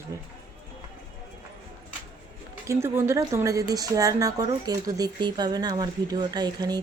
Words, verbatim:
কিন্তু বন্ধুরা তোমরা যদি শেয়ার না করো কেউ তো দেখতেই পাবে না আমার ভিডিওটা। এখানেই